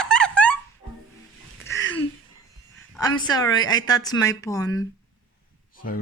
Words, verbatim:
I'm sorry, I touched my phone.